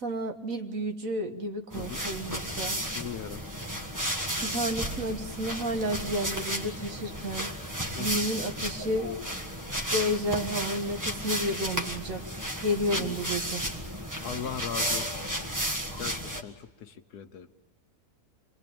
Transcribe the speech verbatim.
sana bir büyücü gibi konuşayım hatta. Dinliyorum. Bir tanesinin acısını hala ciğerlerinde taşırken büyünün ateşi ve ejderhanın nefesini bile donduracak. Geliyorum bu gece. Allah razı olsun. Gerçekten çok teşekkür ederim.